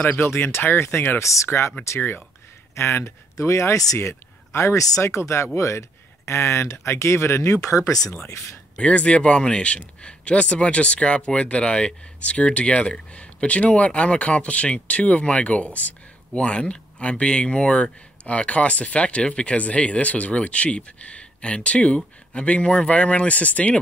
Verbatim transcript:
I built the entire thing out of scrap material. And the way I see it, I recycled that wood and I gave it a new purpose in life. Here's the abomination. Just a bunch of scrap wood that I screwed together. But you know what? I'm accomplishing two of my goals. One, I'm being more uh, cost effective because, hey, this was really cheap. And two, I'm being more environmentally sustainable.